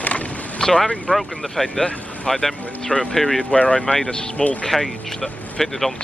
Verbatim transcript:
So having broken the fender, I then went through a period where I made a small cage that fitted onto